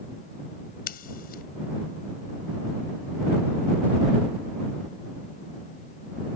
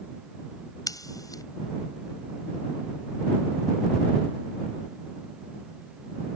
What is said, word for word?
(no speech)